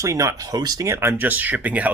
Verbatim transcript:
not hosting it, I'm just shipping out